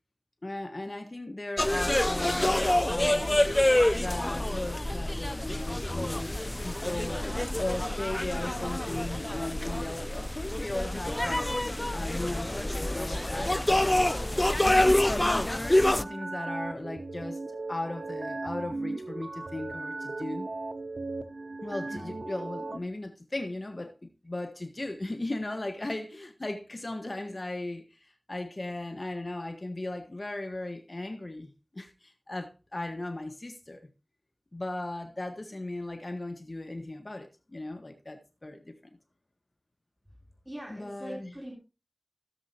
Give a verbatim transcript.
Uh, and I think there are uh, Australia or something uh, in the, of course we all have uh, things that are like just out of the out of reach for me to think or to do. Well, to do, well, maybe not to think, you know, but but to do, you know, like I like sometimes I I can I don't know I can be like very very angry at I don't know my sister, but that doesn't mean like I'm going to do anything about it, you know, like that's very different. Yeah, it's But like putting